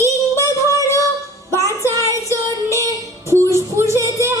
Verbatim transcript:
কিংবা ধরো বাঁচার জন্য ফুসফুসে যে